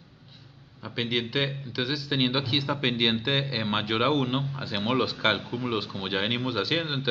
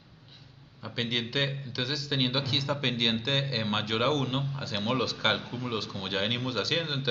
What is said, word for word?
La pendiente, entonces teniendo aquí esta pendiente eh, mayor a uno, hacemos los cálculos como ya venimos haciendo. Entonces